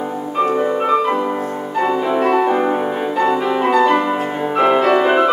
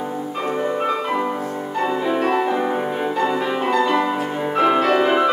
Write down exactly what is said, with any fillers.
(no speech)